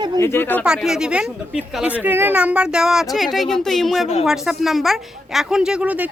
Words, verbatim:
এবং দ্রুত পাঠিয়ে দিবেন। স্ক্রিনে নাম্বার দেওয়া আছে, এটাই কিন্তু ইমো এবং হোয়াটসঅ্যাপ নাম্বার। এখন যেগুলো